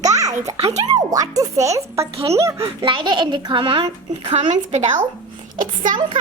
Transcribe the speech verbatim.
Guys, I don't know what this is, but can you write it in the comment, comments below? It's some kind